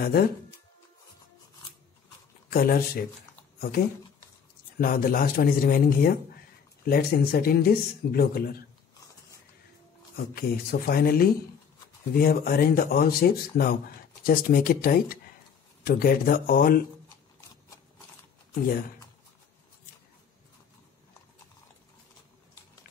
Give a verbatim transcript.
another color shape. Okay, now the last one is remaining here. Let's insert in this blue color. Okay, so finally we have arranged the all shapes. Now just make it tight to get the all, yeah,